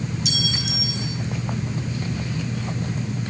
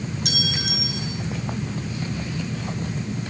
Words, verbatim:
(no speech)